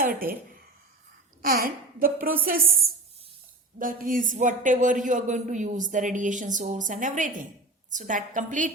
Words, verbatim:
started, and the process, that is whatever you are going to use, the radiation source and everything. So that complete